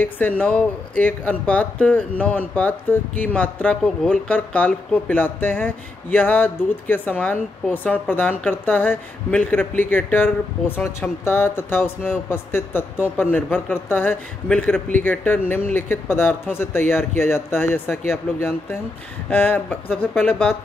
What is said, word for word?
एक से नौ एक अनुपात नौ अनुपात की मात्रा को घोलकर काल्फ को पिलाते हैं। यह दूध के समान पोषण प्रदान करता है। मिल्क रेप्लिकेटर पोषण क्षमता तथा उसमें उपस्थित तत्वों पर निर्भर करता है। मिल्क रेप्लिकेटर निम्नलिखित पदार्थों से तैयार किया जाता है, जैसा कि आप लोग जानते हैं। सबसे पहले बात